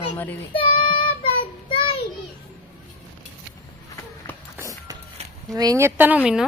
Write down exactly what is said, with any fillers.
మరి ఇది నువ్వేం చెప్తాను మిన్ను?